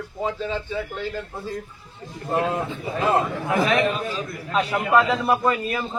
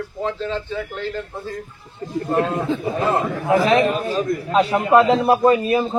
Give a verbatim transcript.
પાંચ જણા ચેક લઈને પછી આ સંપાદનમાં કોઈ નિયમ